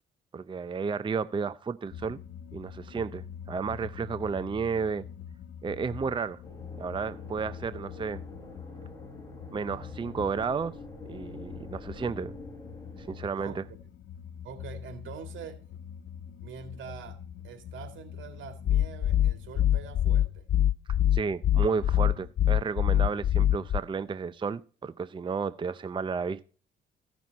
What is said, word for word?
porque ahí arriba pega fuerte el sol y no se siente. Además refleja con la nieve, e- es muy raro. La verdad puede hacer, no sé, menos cinco grados y no se siente, sinceramente. Ok, ok, entonces, mientras estás entre las nieves, el sol pega fuerte. Sí, muy fuerte. Es recomendable siempre usar lentes de sol, porque si no te hace mal a la vista.